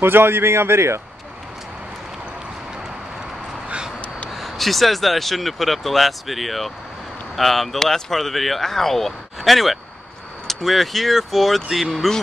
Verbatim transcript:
What's wrong with you being on video? She says that I shouldn't have put up the last video. Um, the last part of the video. Ow! Anyway, we're here for the movie.